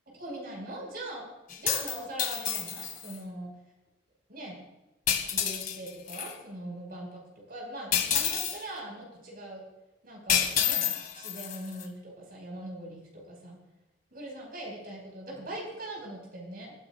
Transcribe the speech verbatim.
ここ見ないの？じゃあ、じゃあなおさらあれじゃない？その、ね、イエステとか、その万博とか、まあ、なんだったらもっと違う、なんか、ね、自然を見に行くとかさ、山登り行くとかさ、グルさんがやりたいこと、だからバイクかなんか乗ってたよね。